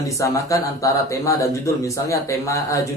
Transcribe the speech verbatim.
disamakan antara tema dan judul. Misalnya tema uh, judul